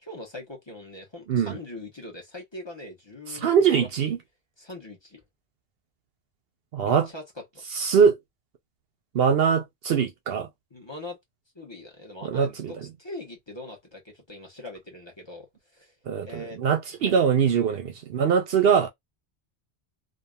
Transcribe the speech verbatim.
今日の最高気温ね、ほんうん。さんじゅういちどで最低がね、じゅうさんじゅういち? さんじゅういち。めっあちゃ暑かった。つ、真夏日か真夏日だね。でもあ真の夏日どだね。定義ってどうなってたっけちょっと今調べてるんだけど、えーとね、えー、夏日がにじゅうごのイメージ。真夏が